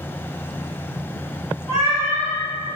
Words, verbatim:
(no speech)